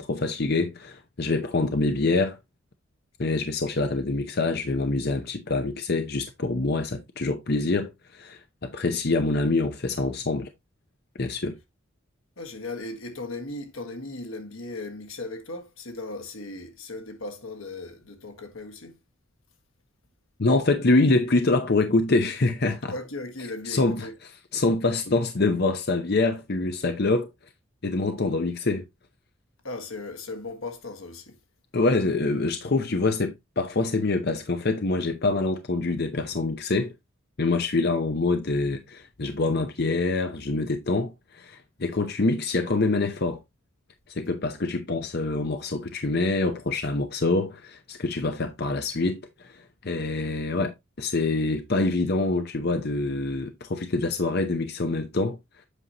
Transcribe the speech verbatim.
trop fatigué, je vais prendre mes bières et je vais sortir la table de mixage, je vais m'amuser un petit peu à mixer, juste pour moi, et ça fait toujours plaisir. Après, s'il y a mon ami, on fait ça ensemble, bien sûr. Ah, génial. Et, et ton ami, ton ami, il aime bien euh, mixer avec toi? C'est dans, c'est, c'est un des passe-temps de, de ton copain aussi? Non, en fait, lui, il est plutôt là pour écouter. Ok, ok, il aime bien Son, écouter. son passe-temps, c'est de boire sa bière, fumer sa clope et de m'entendre mixer. Ah, c'est un, c'est un bon passe-temps, ça aussi. Ouais, euh, je trouve, tu vois, c'est parfois c'est mieux parce qu'en fait, moi, j'ai pas mal entendu des personnes mixer, mais moi, je suis là en mode, euh, je bois ma bière, je me détends. Et quand tu mixes, il y a quand même un effort. C'est que parce que tu penses euh, au morceau que tu mets, au prochain morceau, ce que tu vas faire par la suite. Et ouais, c'est pas évident, tu vois, de profiter de la soirée, de mixer en même temps.